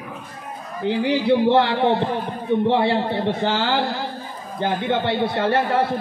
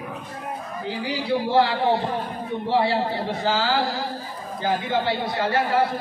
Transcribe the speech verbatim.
Ini jumroh atau jumroh yang terbesar. Jadi Bapak Ibu sekalian, kalau